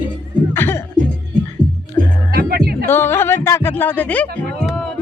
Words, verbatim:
दोघा पण ताकद लावते ती.